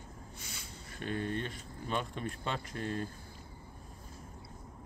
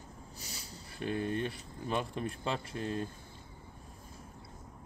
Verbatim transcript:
שיש מערכת המשפט ש...